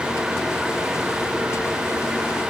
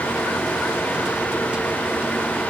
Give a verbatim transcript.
(no speech)